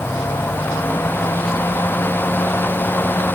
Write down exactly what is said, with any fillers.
(no speech)